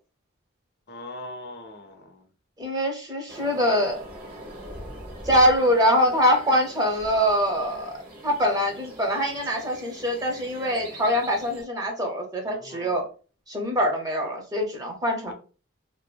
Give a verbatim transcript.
哦，因为诗诗的加入，然后他换成了他本来就是本来他应该拿萧琴师，但是因为陶阳把萧琴师拿走了，所以他只有什么本都没有了，所以只能换成